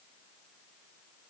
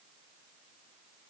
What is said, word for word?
(no speech)